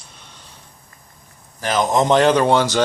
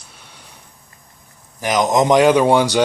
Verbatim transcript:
Now, all my other ones,